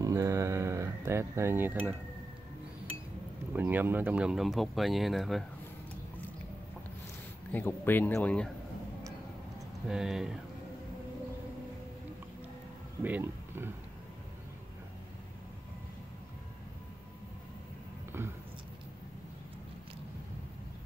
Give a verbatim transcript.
test đây như thế nào. Mình ngâm nó trong vòng năm phút coi như thế nào ha. Cái cục pin đó bạn nha. Đây. Pin.